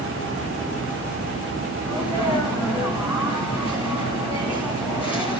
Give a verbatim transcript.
(no speech)